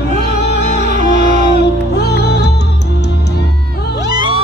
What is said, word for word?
(no speech)